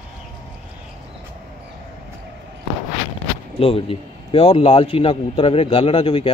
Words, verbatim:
लो Veer ji pure लाल चीना कबूतर है वीरे, गालड़ा चो भी कह